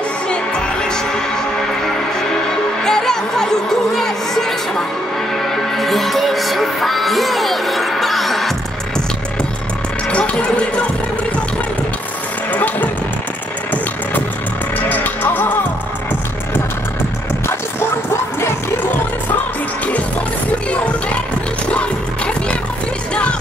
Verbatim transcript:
And that's how you do that shit. Yeah. Did you find yeah. it? Don't play with it, don't play with it, don't play with it. Don't play with it. Oh, I just wanna walk that nigga on the tongue. Just wanna see me on the back. Ask me if I'm finished now.